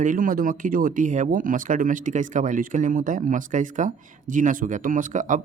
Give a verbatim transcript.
घरेलू मधुमक्खी जो होती है वो मस्का डोमेस्टिका इसका बायोलॉजिकल नेम होता है, मस्का इसका जीनस हो गया। तो मस्का अब